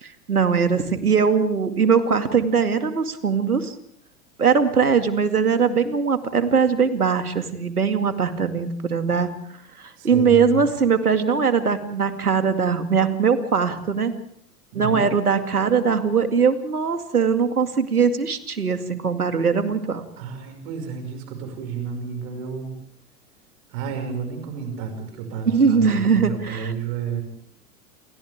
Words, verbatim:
Não, era assim. E eu, e meu quarto ainda era nos fundos. Era um prédio, mas ele era bem um, apa- era um prédio bem baixo, assim, bem um apartamento por andar. E mesmo Sim. assim, meu prédio não era da, na cara da, minha, meu quarto, né? Não era o Uhum. da cara da rua. E eu, nossa, eu não conseguia existir, assim, com o barulho, era muito alto. Ai, pois é, disso que eu tô fugindo, amiga. Eu. Ai, eu não vou nem comentar tudo que eu passo, sabe? Aqui no meu prédio é.